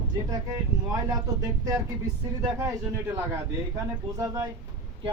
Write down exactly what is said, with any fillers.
যেটাকে ময়লা তো দেখতে আর কি বিশ্রী দেখায়, এই জন্য এটা লাগা দেয়। এখানে বোঝা যায়